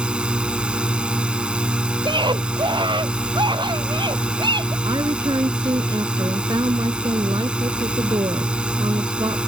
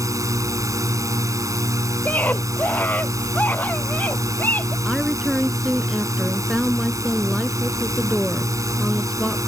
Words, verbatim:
I returned soon after and found my son lifeless at the door. On the spot